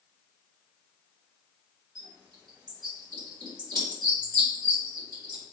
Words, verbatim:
(no speech)